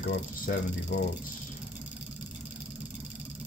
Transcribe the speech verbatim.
Go up to seventy volts.